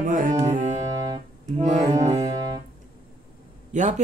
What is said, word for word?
मरने मरने यहाँ पे